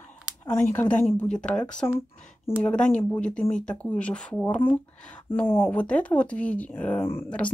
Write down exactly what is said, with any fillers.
Она никогда не будет рексом, никогда не будет иметь такую же форму. Но вот это вот вид, э,